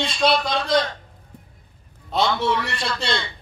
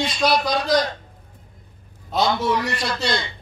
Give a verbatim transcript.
का दर्द है, हमको उन्नीस सकते